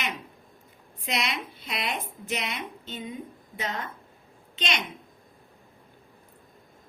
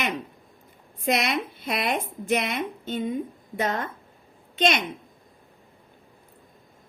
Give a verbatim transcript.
Sam has jam in the can.